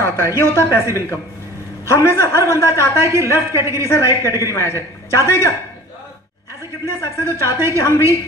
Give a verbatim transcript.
आता है, ये होता है पैसिव इनकम। हम में से हर बंदा चाहता है कि लेफ्ट कैटेगरी से राइट कैटेगरी में आ जाए, चाहते हैं क्या? ऐसे कितने शख्स हैं जो चाहते हैं कि हम भी